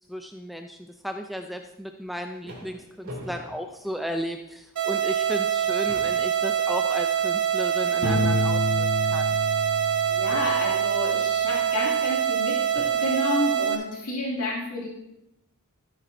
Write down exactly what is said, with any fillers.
zwischen Menschen. Das habe ich ja selbst mit meinen Lieblingskünstlern auch so erlebt. Und ich finde es schön, wenn ich das auch als Künstlerin in anderen auslösen kann. Ja, also ich habe ganz, ganz viel mitgenommen und vielen Dank für die